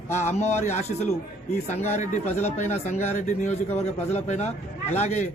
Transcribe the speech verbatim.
ఆ అమ్మవారి ఆశీస్సులు ఈ సంగారెడ్డి ప్రజలపైన, సంగారెడ్డి నియోజకవర్గ ప్రజలపైన, అలాగే